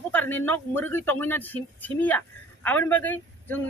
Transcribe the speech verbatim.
सरकारनि नक मोरगै तंगैना सिमिया आबनि बागै जों